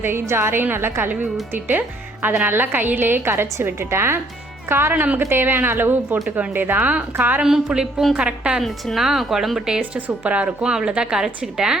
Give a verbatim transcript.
இதையும் ஜாரையும் நல்லா கழுவி ஊற்றிட்டு அதை நல்லா கையிலேயே கரைச்சி விட்டுட்டேன். காரம் நமக்கு தேவையான அளவு போட்டுக்க வேண்டியதான். காரமும் புளிப்பும் கரெக்டாக இருந்துச்சுன்னா குழம்பு டேஸ்ட்டு சூப்பராக இருக்கும். அவ்வளோதான், கரைச்சிக்கிட்டேன்.